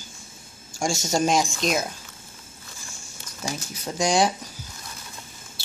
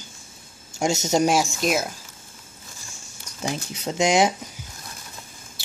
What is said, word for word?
Oh, this is a mascara. Thank you for that.